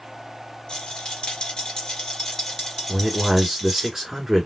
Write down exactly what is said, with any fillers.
when it was the six hundred